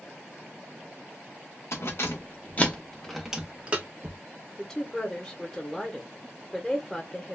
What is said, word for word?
The two brothers were delighted, for they thought they had